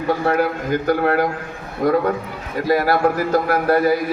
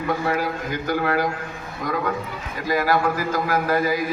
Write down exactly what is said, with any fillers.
madam Hetal madam બરોબર, એટલે એના પરથી તમને અંદાજ આવી